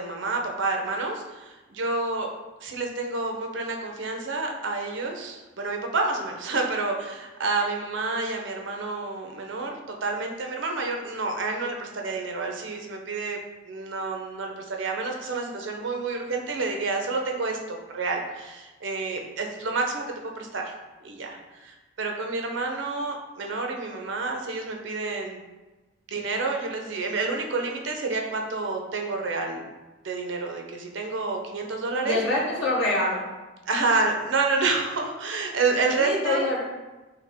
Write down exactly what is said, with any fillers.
mamá, papá, hermanos, yo sí les tengo muy plena confianza a ellos, bueno, a mi papá más o menos, pero a mi mamá y a mi hermano menor, totalmente. A mi hermano mayor, no, a él no le prestaría dinero, a él sí, si me pide, no, no le prestaría, a menos que sea una situación muy, muy urgente y le diría, solo tengo esto, real, eh, es lo máximo que te puedo prestar, y ya. Pero con mi hermano menor y mi mamá, si ellos me piden dinero, yo les digo, el único límite sería cuánto tengo real de dinero, de que si tengo quinientos dólares... ¿Y el resto solo regalo? Ajá, no, no, no, el, el resto...